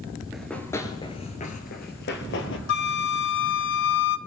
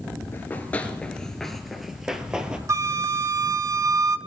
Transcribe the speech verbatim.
(no speech)